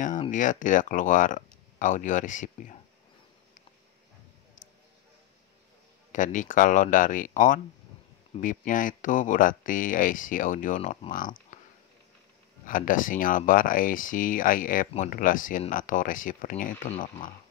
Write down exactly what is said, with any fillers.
yang dia tidak keluar audio receive. Jadi kalau dari on bipnya itu berarti I C audio normal, ada sinyal bar I C I F modulation atau receivernya itu normal.